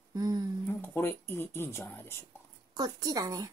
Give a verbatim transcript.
うん。なんかこれいい、いいんじゃないでしょうか。こっちだね。